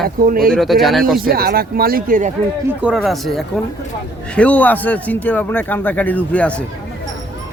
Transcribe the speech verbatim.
এখন এই আরেক মালিকের এখন কি করার আছে, এখন সেও আছে চিন্তা ভাবনা কান্দাকাটির রূপে আছে।